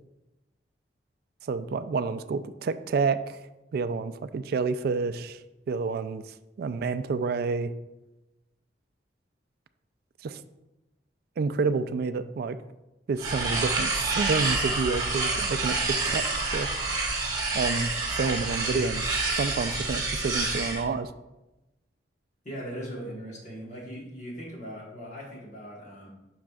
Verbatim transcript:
So like one of them's called Tic Tac, the other one's like a jellyfish, the other one's a manta ray. It's just incredible to me that like there's so many different forms of U A Ps that they can actually capture on film and on video. And sometimes they can actually see them with their own eyes. Yeah, that is really interesting. Like you, you think about, well, I think about um,